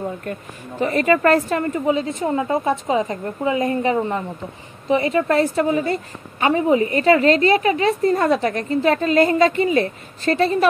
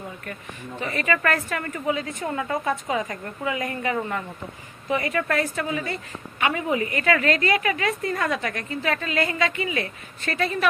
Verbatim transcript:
ওয়ার্কের। তো এটার প্রাইসটা আমি একটু বলে দিচ্ছি, ওনাটাও কাজ করা থাকবে পুরো লেহেঙ্গার ওনার মতো। তো এটার প্রাইসটা বলে দিই, আমি বলি এটা রেডি একটা ড্রেস তিন হাজার টাকা, কিন্তু একটা লেহেঙ্গা কিনলে সেটা কিন্তু